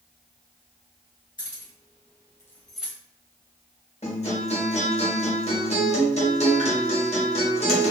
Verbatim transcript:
(no speech)